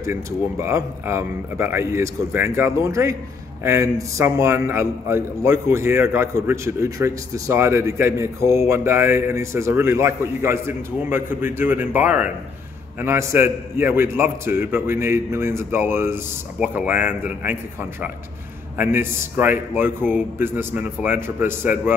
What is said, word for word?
in Toowoomba um, about eight years called Vanguard Laundry, and someone, a, a local here, a guy called Richard Utrix, decided, he gave me a call one day and he says, I really like what you guys did in Toowoomba, could we do it in Byron? And I said, yeah, we'd love to, but we need millions of dollars, a block of land and an anchor contract. And this great local businessman and philanthropist said, well,